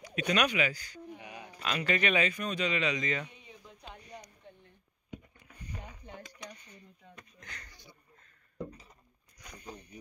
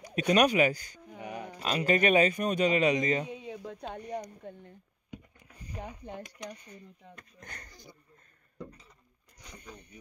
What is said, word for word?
इतना flash uncle के life में उजाला डाल दिया। ये, ये बचा लिया अंकल ने। क्या फ्लैश क्या फोन होता है आपका।